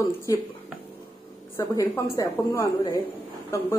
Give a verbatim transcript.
ต้นคลิปสะบเห็นความแสบความนัวหรือไดต้องเบิ่ง